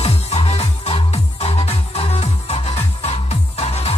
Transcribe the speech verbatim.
(no speech)